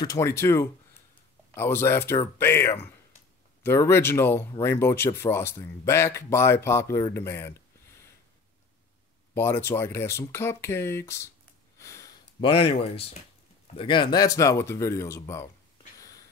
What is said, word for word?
twenty-two, I was after, bam, the original Rainbow Chip Frosting, back by popular demand. Bought it so I could have some cupcakes. But anyways, again, that's not what the video is about.